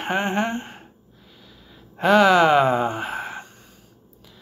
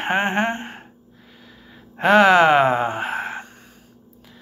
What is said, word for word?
Uh-huh. Ah.